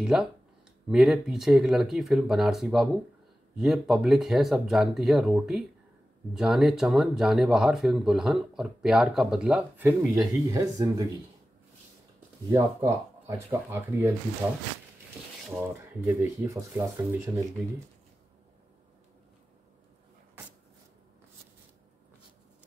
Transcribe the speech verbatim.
शीला, मेरे पीछे एक लड़की फिल्म बनारसी बाबू, ये पब्लिक है सब जानती है रोटी, जाने चमन जाने बहार फिल्म दुल्हन और प्यार का बदला फिल्म यही है ज़िंदगी। ये आपका आज का आखिरी एलपी था और ये देखिए फर्स्ट क्लास कंडीशन एलपी की।